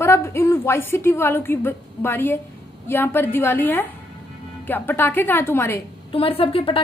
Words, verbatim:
और अब इन vice city वालों की बारी है। यहाँ पर दिवाली है। क्या पटाखे कहाँ है तुम्हारे? तुम्हारे सबके पटाखे